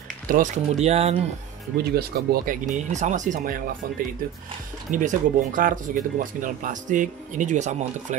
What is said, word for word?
Terus kemudian gue juga suka bawa kayak gini. Ini sama sih sama yang Lafonte itu. Ini biasanya gue bongkar terus gitu gue masukin dalam plastik. Ini juga sama untuk